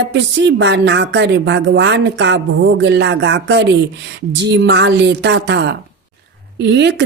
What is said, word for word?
तपस्वी बनाकर भगवान का भोग लगाकर जी मार लेता था। एक